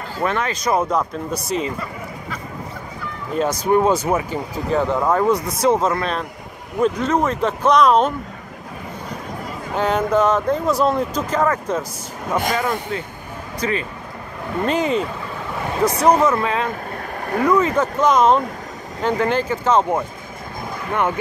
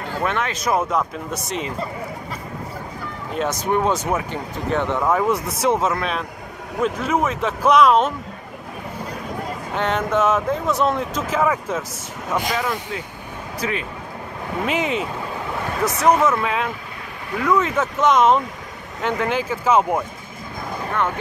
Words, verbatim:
When I showed up in the scene, yes, we was working together. I was the Silverman with Louis the Clown, and uh, there was only two characters, apparently three. Me, the Silverman, Louis the Clown, and the Naked Cowboy. Now